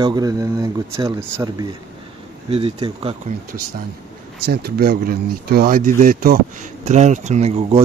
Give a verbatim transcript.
Beograda nego cele Srbije. Vidite u kakvom je to stanju. Centru Beograda, i to, ajde da je to trenutno nego godinu.